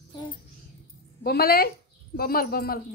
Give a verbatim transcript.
బొమ్మలే బొమ్మలు బొమ్మలు